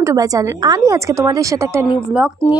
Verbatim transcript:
To my channel. আমি আজকে তোমাদের সাথে একটা নিউ ব্লগ নিয়ে